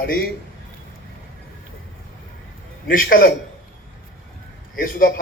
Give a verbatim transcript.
आणि निष्कलन हे सुद्धा